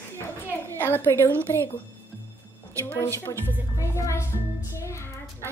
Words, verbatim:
Ela perdeu o emprego. Tipo, a gente pode fazer... Mas eu acho que não tinha errado.